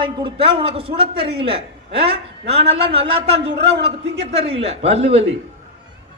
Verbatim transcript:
கொடுப்பேன், உனக்கு சுட தெரியல. நான் நல்லா நல்லா தான் சொல்றேன், உனக்கு திங்க தெரியல. பல்லு வலி